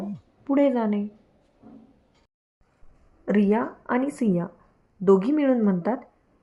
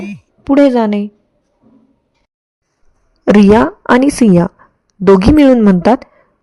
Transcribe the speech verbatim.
पुढे जाणे. रिया आणि सिया दोघी मिळून म्हणतात,